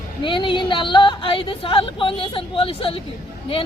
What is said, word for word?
నేను ఈ నెలలో ఐదు సార్లు ఫోన్ చేశాను పోలీసు వాళ్ళకి. నేను